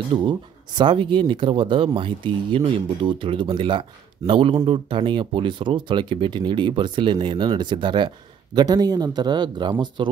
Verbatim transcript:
ಸಾವಿಗೆ ನಿಖರವಾದ ಮಾಹಿತಿ ಏನು ಎಂಬುದು ತಿಳಿದು ಬಂದಿಲ್ಲ. ನವಲಗುಂದ ಠಾಣೆಯ ಪೊಲೀಸರು ಸ್ಥಳಕ್ಕೆ ಭೇಟಿ ನೀಡಿ ಪರಿಶೀಲನೆಯನ್ನು ನಡೆಸಿದ್ದಾರೆ. ಘಟನೆಯ ನಂತರ ಗ್ರಾಮಸ್ಥರು